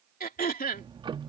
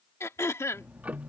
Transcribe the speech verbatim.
(no speech)